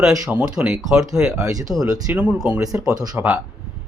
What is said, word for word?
রায়ের সমর্থনে খড়দহে আয়োজিত হল তৃণমূল কংগ্রেসের পথসভা।